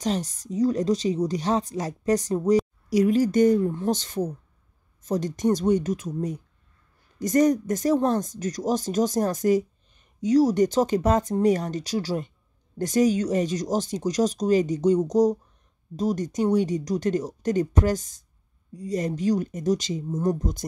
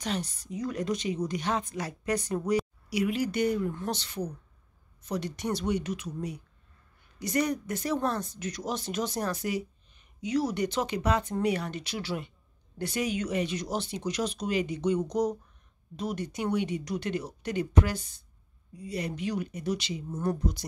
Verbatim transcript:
times Yul Edochie go dey act like person wey e really dey remorseful for the things wey he do to May. He say they say once Juju Austin just say and say you they talk about May and the children. They say you uh, Juju Austin could just go where they go, you go do the thing where they do till they till they press um, Yul Edochie mumu button.